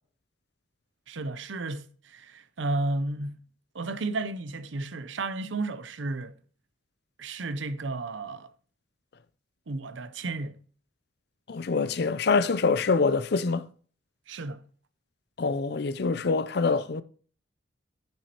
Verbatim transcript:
是的，是，嗯，我再可以再给你一些提示，杀人凶手是是这个我的亲人。哦，是我的亲人，杀人凶手是我的父亲吗？是的。哦，也就是说看到了红。